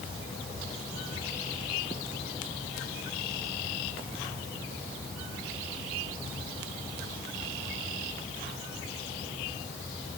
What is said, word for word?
(no speech)